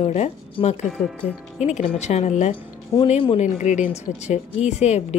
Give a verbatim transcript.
மக்கக்குக்கு. இன்றைக்கி நம்ம சேனலில் மூணே மூணு இன்க்ரீடியன்ட்ஸ் வச்சு ஈஸியாக எப்படி